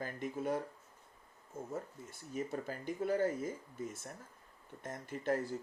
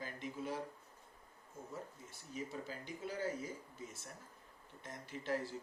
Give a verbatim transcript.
perpendicular over base, ये perpendicular है, ये बेस है ना, तो tan थीटा इज